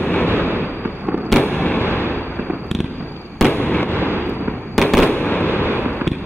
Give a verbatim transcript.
(no speech)